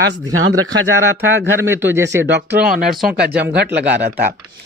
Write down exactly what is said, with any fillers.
खास ध्यान रखा जा रहा था। घर में तो जैसे डॉक्टरों और नर्सों का जमघट लगा रहा था।